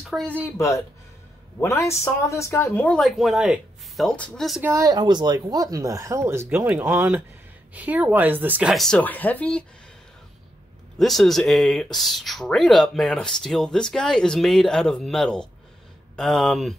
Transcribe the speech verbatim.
crazy, but when I saw this guy, more like when I felt this guy, I was like, what in the hell is going on here? Why is this guy so heavy? This is a straight up Man of Steel. This guy is made out of metal. Um,